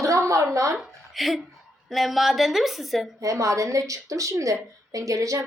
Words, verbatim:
Adam var lan. Ne, madende misin sen? He, madende çıktım şimdi. Ben geleceğim.